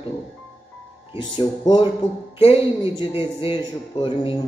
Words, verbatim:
que seu corpo queime de desejo por mim.